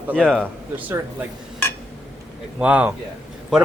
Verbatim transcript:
But yeah. Like, there's certain like, like. Wow. Yeah.